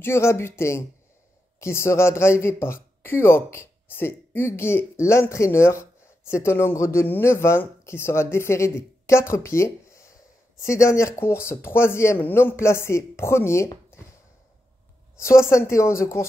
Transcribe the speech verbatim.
du Rabutin, qui sera drivé par Kuok. C'est Huguet l'entraîneur. C'est un hongre de neuf ans qui sera déféré des quatre pieds. Ces dernières courses, troisième non placé, premier. soixante et onze courses